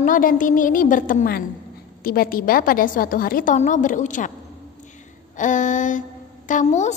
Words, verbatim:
Tono dan Tini ini berteman. Tiba-tiba pada suatu hari Tono berucap, e, kamu